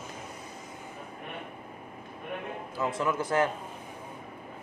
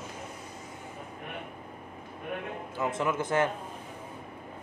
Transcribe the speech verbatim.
Oh, sunod ko sir.